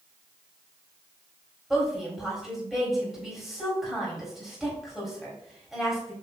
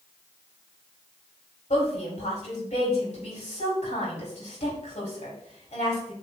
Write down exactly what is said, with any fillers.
Both the impostors begged him to be so kind as to step closer and ask the